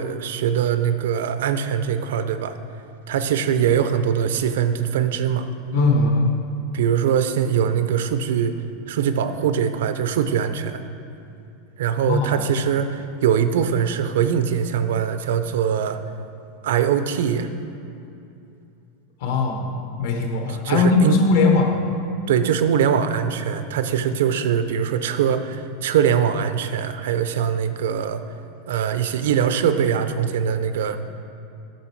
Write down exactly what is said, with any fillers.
学的那个安全这一块儿，对吧？它其实也有很多的细分分支嘛。嗯比如说现有那个数据数据保护这一块，就数据安全。然后它其哦实有一部分是和硬件相关的，叫做 I O T，哦，没听过就是，I O T 不是物联网吗？对，就是物联网安全。它其实就是比如说车车联网安全，还有像那个呃一些医疗设备啊中间的那个